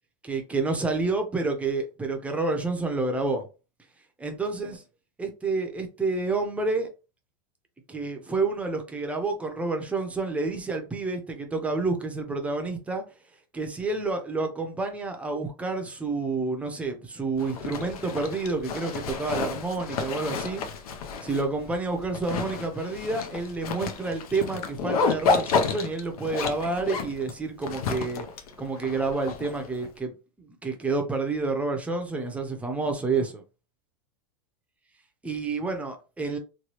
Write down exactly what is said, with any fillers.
que, que no salió, pero que, pero que Robert Johnson lo grabó. Entonces, este, este hombre, que fue uno de los que grabó con Robert Johnson, le dice al pibe este que toca blues, que es el protagonista, que si él lo, lo acompaña a buscar su, no sé, su instrumento perdido, que creo que tocaba la armónica o algo así, si lo acompaña a buscar su armónica perdida, él le muestra el tema que falta de Robert Johnson y él lo puede grabar y decir como que, como que graba el tema que, que, que quedó perdido de Robert Johnson y hacerse famoso y eso. Y bueno, el